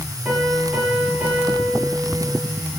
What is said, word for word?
(no speech)